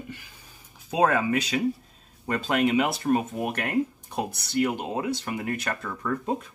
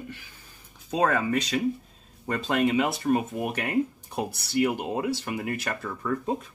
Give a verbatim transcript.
For our mission, we're playing a Maelstrom of War game called Sealed Orders from the New Chapter Approved book.